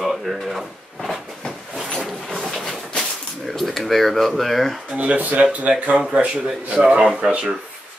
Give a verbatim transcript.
Out here, yeah. There's the conveyor belt there. And lifts it up to that cone crusher that you and saw. And the cone crusher